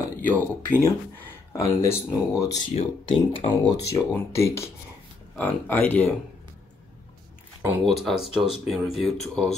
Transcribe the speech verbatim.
your opinion, and let's know what you think and what's your own take and idea on what has just been revealed to us